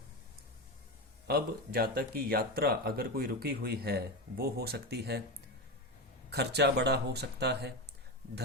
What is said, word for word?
अब जातक की यात्रा अगर कोई रुकी हुई है वो हो सकती है, खर्चा बड़ा हो सकता है,